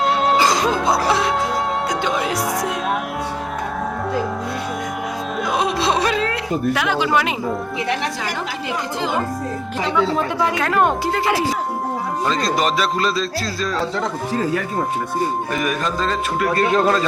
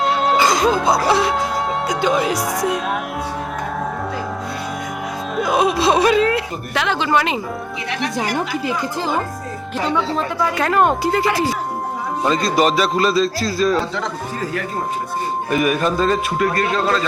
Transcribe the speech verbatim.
Oh, বাবা, the door is safe. Oh, বাবা রে। দাদা, গুড মর্নিং। জানো কি দেখেছো? তোমরা ঘুমাতে পারি কেন? কি দেখেছিস? মানে কি দরজা খুলে দেখছিস যে দরজাটা খুলছি রে, ইয়ার কি মারছিস? এই যে এখান থেকে ছুটে গিয়ে ওখানে